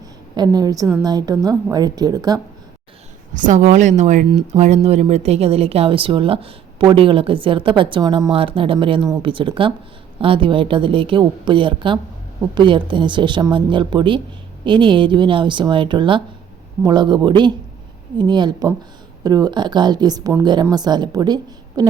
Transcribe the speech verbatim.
എണ്ണ ഒഴിച്ച് നന്നായിട്ടൊന്ന് വഴറ്റിയെടുക്കാം. സവാള ഒന്ന് വഴ വഴന്ന് വരുമ്പോഴത്തേക്ക് അതിലേക്ക് ആവശ്യമുള്ള പൊടികളൊക്കെ ചേർത്ത് പച്ചമണം മാറുന്നിടം വരെ ഒന്ന് മൂപ്പിച്ചെടുക്കാം. ആദ്യമായിട്ട് അതിലേക്ക് ഉപ്പ് ചേർക്കാം. ഉപ്പ് ചേർത്തതിന് ശേഷം മഞ്ഞൾപ്പൊടി, ഇനി എരിവിനാവശ്യമായിട്ടുള്ള മുളക് പൊടി, ഇനി അല്പം ഒരു കാൽ ടീസ്പൂൺ ഗരം മസാലപ്പൊടി, പിന്നെ